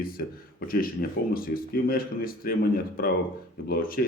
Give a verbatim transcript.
очищення помислів, співмешканих, стримання прав і благочестя.